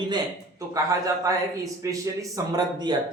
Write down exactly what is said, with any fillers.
ने तो कहा जाता है कि स्पेशली समृद्धि